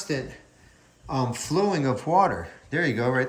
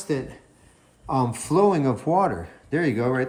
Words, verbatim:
constant um, flowing of water. There you go, right